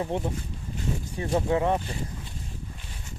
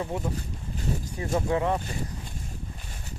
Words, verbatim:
Буду всі забирати.